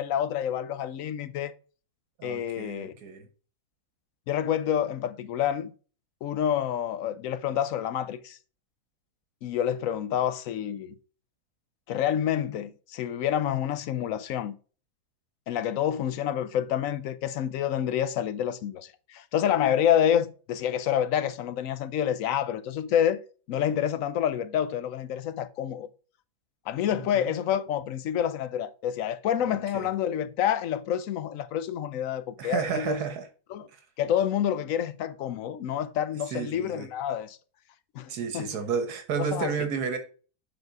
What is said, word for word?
la otra, llevarlos al límite. Eh, okay, okay. Yo recuerdo en particular, uno, yo les preguntaba sobre la Matrix y yo les preguntaba si, que realmente, si viviéramos en una simulación en la que todo funciona perfectamente, ¿qué sentido tendría salir de la simulación? Entonces la mayoría de ellos decía que eso era verdad, que eso no tenía sentido. Les decía, ah, pero entonces a ustedes no les interesa tanto la libertad, a ustedes lo que les interesa es estar cómodos. A mí después, eso fue como principio de la asignatura, decía, después no me estén okay. hablando de libertad en, los próximos, en las próximas unidades, porque que todo el mundo lo que quiere es estar cómodo, no, estar, no sí, ser libre sí, de sí. nada de eso. Sí, sí, son dos, son dos términos diferentes.